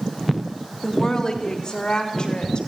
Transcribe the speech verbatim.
The worldly gigs are after it.